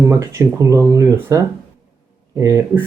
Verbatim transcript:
ısınmak için kullanılıyorsa e,